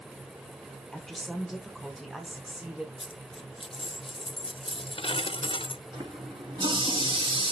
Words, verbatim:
After some difficulty, I succeeded.